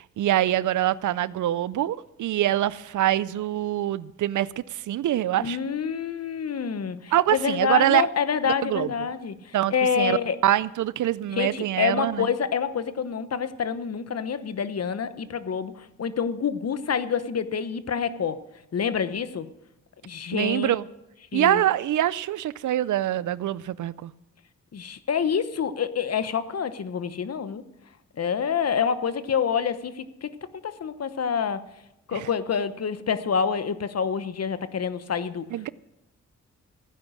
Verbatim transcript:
E aí agora ela tá na Globo e ela faz o The Masked Singer, eu acho. Hum, Algo é assim, agora ela verdade, é é da verdade, é Globo. verdade. Então, tipo assim, ela É, tá em tudo que eles gente, metem é uma ela, né? coisa, é uma coisa que eu não tava esperando nunca na minha vida, a Liana ir pra Globo, ou então o Gugu sair do S B T e ir pra Record. Lembra disso? Lembro. E Gente, a, e a Xuxa que saiu da, da Globo foi pra Record. é isso, é, é- é chocante, não vou mentir não, viu? É, é uma coisa que eu olho assim e fico, o que que tá acontecendo com essa com, com- com- com esse pessoal, o pessoal hoje em dia já tá querendo sair do,